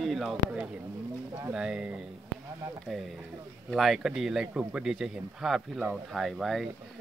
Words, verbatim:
ที่เราเคยเห็นในไลน์ก็ดีไลน์กลุ่มก็ดีจะเห็นภาพที่เราถ่ายไว้